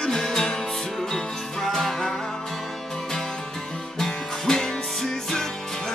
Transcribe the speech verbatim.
(no speech)